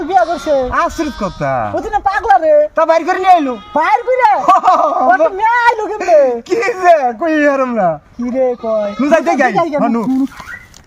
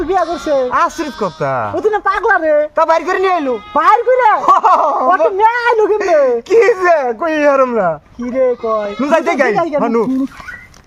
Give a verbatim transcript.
বিয়া করছে আশ্রিত কথা ও তো না পাগলা রে তা বাইর করে নিয়ে আইলো বাইর করে ও তো নিয়ে আইলো কেমনে কি যে কই হারাম না কি রে কই নু যাইতে গাই হনু